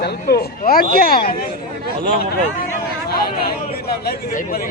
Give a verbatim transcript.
Okay.